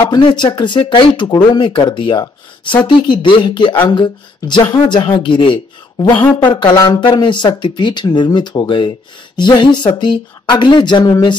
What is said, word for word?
अपने चक्र से कई टुकड़ों में कर दिया। सती की देह के अंग जहां जहां गिरे वहां पर कालांतर में शक्तिपीठ निर्मित हो गए। यही सती अगले जन्म में